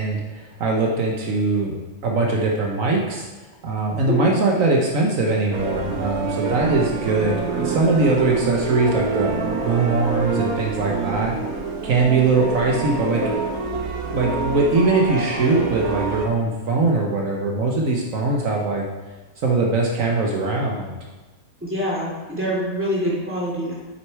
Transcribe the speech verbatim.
And I looked into a bunch of different mics, um, and the mics aren't that expensive anymore, um, so that is good. Some of the other accessories like the boom arms and things like that can be a little pricey, but like like with, even if you shoot with like your own phone or whatever, most of these phones have like some of the best cameras around. Yeah, they're really good quality.